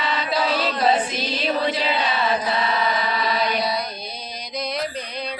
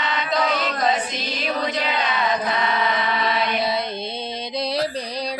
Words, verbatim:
કઈ કસી ઉજળા થાય રે બેડા